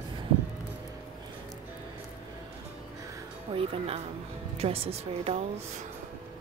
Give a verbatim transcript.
or even um, dresses for your dolls.